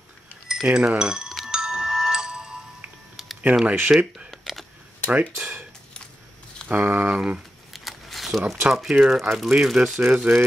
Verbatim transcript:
in a in a nice shape, right? Um, so up top here, I believe this is a